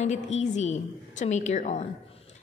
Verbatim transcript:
find it easy to make your own.